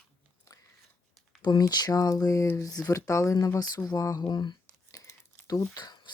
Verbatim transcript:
помічали, звертали на вас увагу. Тут